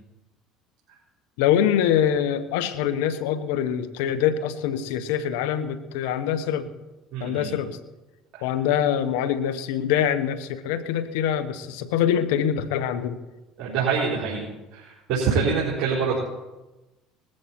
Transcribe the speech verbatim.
لو ان اشهر الناس واكبر القيادات اصلا السياسيه في العالم بت... عندها سيرابي، عندها امم سيرابيست وعندها معالج نفسي وداعم نفسي وحاجات كده كتيره، بس الثقافه دي محتاجين ندخلها عندنا. ده حقيقي، ده حقيقي. بس خلينا نتكلم مرة